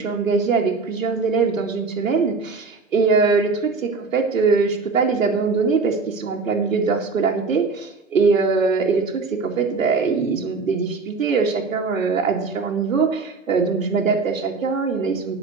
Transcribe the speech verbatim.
Je suis engagée avec plusieurs élèves dans une semaine et heu, le truc, c'est qu'en fait, heu, je peux pas les abandonner parce qu'ils sont en plein milieu de leur scolarité et heu et le truc, c'est qu'en fait, bah, ils ont des difficultés, heu, chacun, heu, à différents niveaux, heu, donc je m'adapte à chacun. Il y en a, ils sont